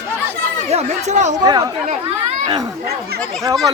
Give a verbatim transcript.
야, 멘트나 호박 어때? 야,